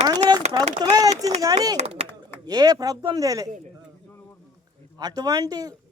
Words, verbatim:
కాంగ్రెస్ ప్రభుత్వమే వచ్చింది కానీ ఏ ప్రభుత్వం తేలే. అటువంటి